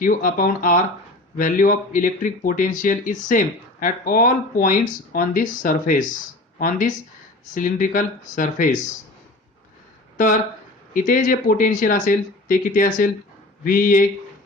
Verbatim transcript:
Q upon R, value of electric potential is same at all points on this surface, on this cylindrical surface. तर इथे जे potential असेल ते किती असेल, व्ही ए